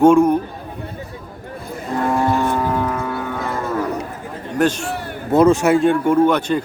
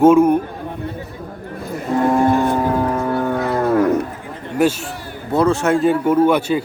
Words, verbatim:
গরু বেশ বড় সাইজের গরু আছে।